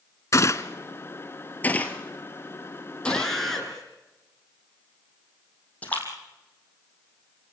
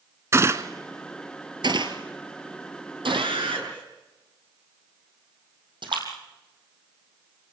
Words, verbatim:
(no speech)